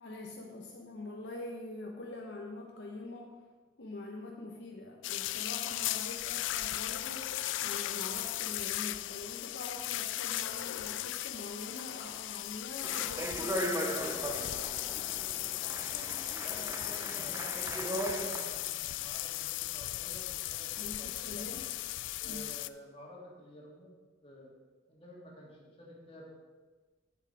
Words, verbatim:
عليه الصلاة والسلام. والله كلها معلومات قيمة ومعلومات مفيدة. بصراحة أنا عايز أفهم برضه عن معرفة العلم. فأنت تعرف أكتر معلومة أو قصة معينة أعملها. Thank you very much for the question. بهارات اليرموك النبي ما كانش مشارك فيها